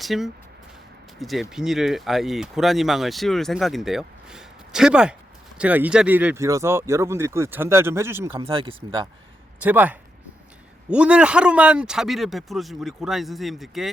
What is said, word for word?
마침 이제 비닐을 아 이 고라니망을 씌울 생각인데요. 제발 제가 이 자리를 빌어서 여러분들이 그 전달 좀 해주시면 감사하겠습니다. 제발 오늘 하루만 자비를 베풀어 주신 우리 고라니 선생님들께